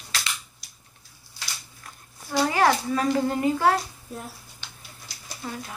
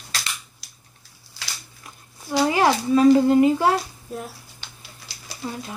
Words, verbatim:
So yeah, remember the new guy? Yeah.